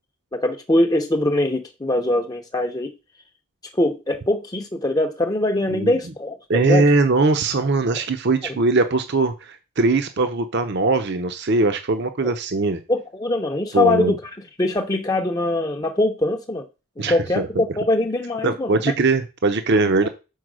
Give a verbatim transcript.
Acaba, tipo, esse do Bruno Henrique que vazou as mensagens aí. Tipo, é pouquíssimo, tá ligado? Os caras não vão ganhar nem dez contos. Tá é, nossa, mano, acho que foi, tipo, ele apostou três pra voltar nove, não sei, eu acho que foi alguma coisa assim. Loucura, mano. Um salário Pô. do cara deixa aplicado na, na poupança, mano. Em qualquer aplicação vai render mais, não, mano. Pode crer, pode crer, é verdade.